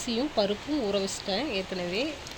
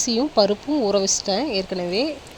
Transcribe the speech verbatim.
அரிசியும் பருப்பும் ஊற வச்சிட்டேன் ஏற்கனவே.